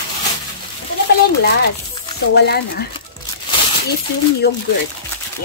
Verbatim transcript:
Ito na pala yung last. So, wala na. Is yung yogurt.